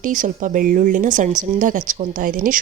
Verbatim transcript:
ಸ್ವಲ್ಪ ಬೆಳ್ಳುಳ್ಳಿನ ಸಣ್ಣ ಸಣ್ಣದಾಗಿ ಹಚ್ಕೊತಾ ಇದ್ದೀನಿ.